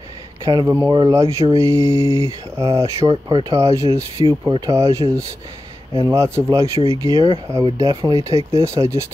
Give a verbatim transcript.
kind of a more luxury, uh, short portages, few portages, and lots of luxury gear, I would definitely take this. I just